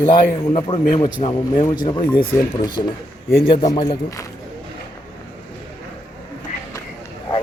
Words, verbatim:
ఇలా ఉన్నప్పుడు మేము వచ్చినాము మేము వచ్చినప్పుడు ఇదే సేమ్ పొజిషన్. ఏం చేద్దాం వీళ్ళకు?